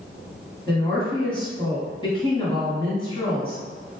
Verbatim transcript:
Then Orpheus spoke, the king of all minstrels.